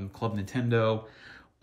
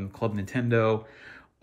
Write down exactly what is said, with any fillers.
Club Nintendo,